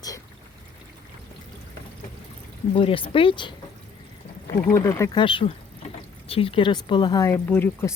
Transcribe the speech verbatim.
Боря спить. Погода така, що тільки розполагає Борю косити.